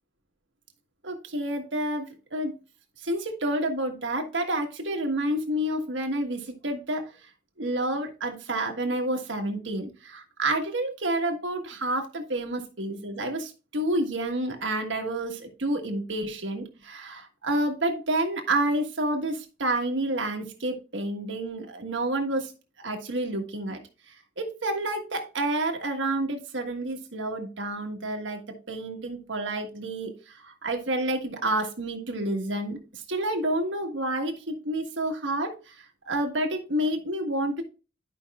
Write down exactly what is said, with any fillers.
Okay, the uh, since you told about that, that actually reminds me of when I visited the Lord at sa- when I was seventeen. I didn't care about half the famous places. I was too young and I was too impatient. Uh, but then I saw this tiny landscape painting no one was actually looking at. It felt like the air around it suddenly slowed down. The like the painting politely. I felt like it asked me to listen. Still, I don't know why it hit me so hard, uh, but it made me want to